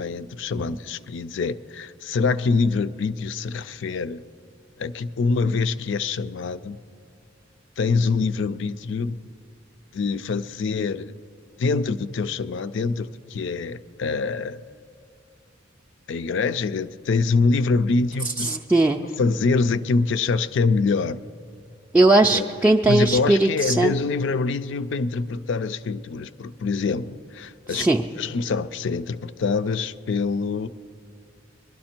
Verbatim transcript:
entre os chamados escolhidos é: será que o livre-arbítrio se refere a que, uma vez que és chamado, tens o livre-arbítrio de fazer dentro do teu chamado, dentro do que é a, a igreja, tens um livre-arbítrio de fazeres aquilo que achares que é melhor? Eu acho que quem tem exemplo, o Espírito Santo... Tens o livre-arbítrio para interpretar as Escrituras, porque, por exemplo, as Sim. Escrituras começaram por ser interpretadas pelo